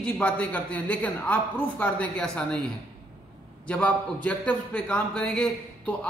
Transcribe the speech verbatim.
जी बातें करते हैं, लेकिन आप प्रूफ कर दें कि ऐसा नहीं है। जब आप ऑब्जेक्टिव्स पे काम करेंगे तो